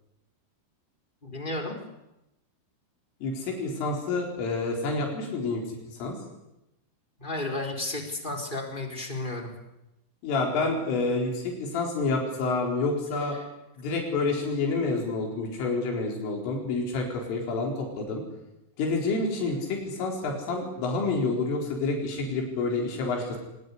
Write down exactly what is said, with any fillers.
Dinliyorum. Yüksek lisansı e, sen yapmış mıydın yüksek lisans? Hayır, ben yüksek lisans yapmayı düşünmüyorum. Ya ben e, yüksek lisans mı yapsam yoksa direkt böyle şimdi yeni mezun oldum. Üç ay önce mezun oldum. Bir üç ay kafayı falan topladım. Geleceğim için yüksek lisans yapsam daha mı iyi olur yoksa direkt işe girip böyle işe başlasam?